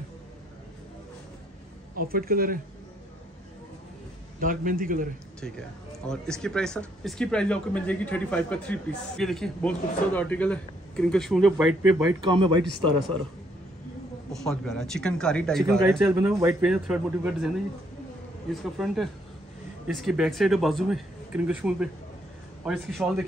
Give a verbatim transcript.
Of white colour है, dark mehndi colour है। ठीक है, और इसकी प्राइस सर? इसकी प्राइस आपको मिल जाएगी थर्टी फाइव का थ्री पीस। ये देखिए बहुत खूबसूरत आर्टिकल है, क्रिंकल शूज है, व्हाइट पे व्हाइट काम है, व्हाइट सितारा सारा, बहुत प्यारा चिकनकारी टाइप, चिकनकारी स्टाइल बना हुआ, व्हाइट पे थ्रेड मोटिव का डिजाइन है। ये इसका फ्रंट है, इसकी बैक साइड है बाजू में क्रिंकल शूज पे, और इसकी शॉल देखिए